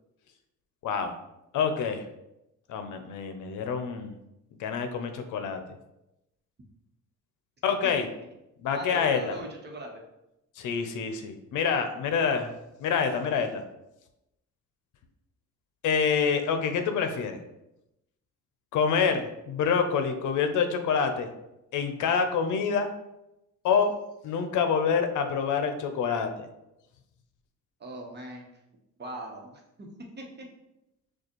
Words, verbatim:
Wow, okey. No, me me me dieron ganas de comer chocolate. Okey, va que Ah, ¿te a gusta mucho esta. el chocolate? Sí, sí, sí. Mira, mira, mira esta, mira esta. Eh, okey, ¿qué tú prefieres? ¿Comer brócoli cubierto de chocolate en cada comida o nunca volver a probar el chocolate? Oh, man. Wow.